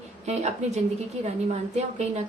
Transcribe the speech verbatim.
अपनी जिंदगी की रानी मानते हैं और कहीं ना